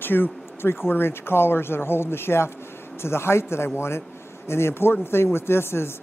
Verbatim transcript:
two three-quarter inch collars that are holding the shaft to the height that I want it. And the important thing with this is